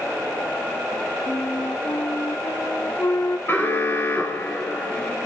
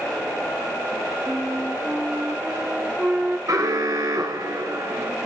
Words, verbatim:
(no speech)